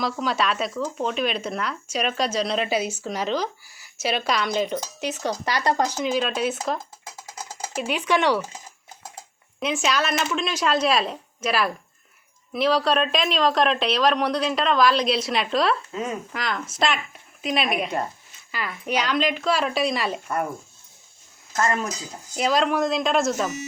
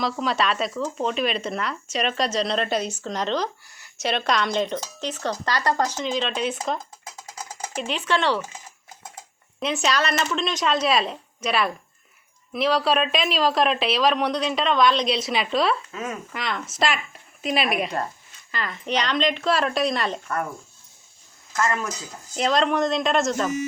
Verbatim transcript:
అమ్మకు మా తాతకు పోటీ పెడుతున్నా. చెరొక్క జొన్న రొట్టె తీసుకున్నారు, చెరొక్క ఆమ్లెట్. తీసుకో తాత, ఫస్ట్ నువ్వు ఈ రొట్టె తీసుకో. ఇది తీసుకో నువ్వు. నేను చాలు అన్నప్పుడు నువ్వు చాలు చేయాలి. జరాగు, నీ ఒక రొట్టె నీ ఒక రొట్టె ఎవరు ముందు తింటారో వాళ్ళు గెలిచినట్టు. స్టార్ట్. తినండి ఇక. ఈ ఆమ్లెట్కు ఆ రొట్టె తినాలి. ఎవరు ముందు తింటారో చూద్దాం.